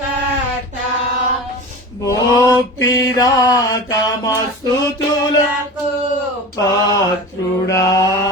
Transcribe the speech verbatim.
ముక్తిదాత మస్తుతులకు పాత్రుడా.